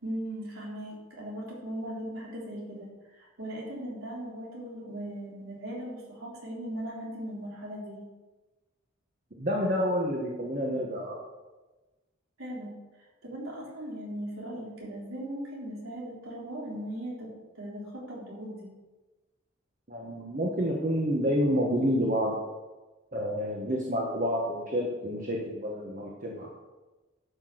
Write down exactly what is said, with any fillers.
إمم، فاهماك، أنا برضه كمان مرّيت بحاجة زي كده، ولقيت إن الدعم برضه ومن العيلة والصحاب ساعدني إن أنا أعدّي من المرحلة دي. الدعم ده هو اللي بيخلّينا نرجع. فعلًا. طَب أنت أصلًا يعني في رأيك كده إزاي ممكن نساعد الطلبة إن هي تت تتخطى الضغوط دي؟ يعني ممكن نكون دايمًا موجودين لبعض، آآ بنسمع لبعض ونشارك المشاكل بدل ما نكتمها.